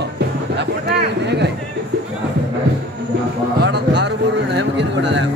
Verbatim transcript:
Orang baru baru nih mungkin gue ada.